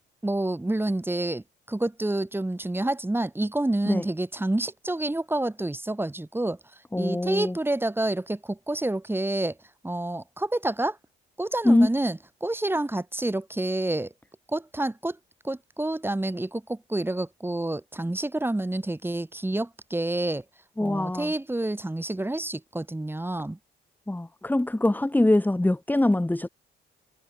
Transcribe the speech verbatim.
뭐 물론 인제 그것도 좀 중요하지만 이거는 네. 되게 장식적인 효과가 또 있어 가지고 이 어. 테이블에다가 이렇게 곳곳에 요렇게 어 컵에다가 꽂아 음. 놓으면은 꽃이랑 같이 이렇게 꽃 한 꽃 꽂고 그다음에 이거 꽂고 이래 갖고 장식을 하면은 되게 귀엽게 어 우와. 테이블 장식을 할 수 있거든요. 와 그럼 그거 하기 위해서 몇 개나 만드셨